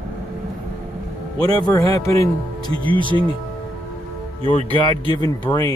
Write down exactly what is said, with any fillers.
Whatever happened to using your God-given brain?